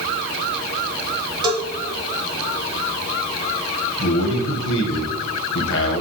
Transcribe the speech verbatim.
The order completed. You have